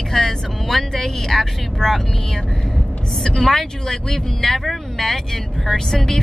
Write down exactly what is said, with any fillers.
because one day he actually brought me, mind you, like we've never met in person before.